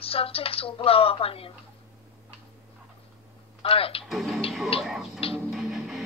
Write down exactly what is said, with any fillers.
Subtext will blow up on you. Alright.